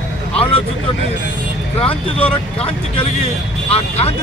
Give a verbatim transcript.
ఆలోచనతో క్రాంతి ద్వారా కాంతి కలిగి ఆ కాంతి